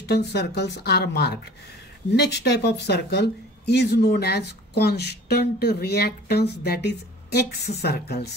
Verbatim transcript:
circles are marked. Next type of circle is known as constant reactance, that is X circles.